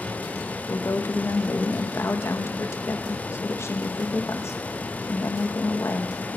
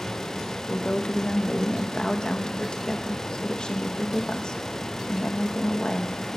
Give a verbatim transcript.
will go to the young lady and bow down with her together so that she may do her best in never going away.